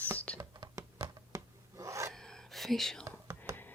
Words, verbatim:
facial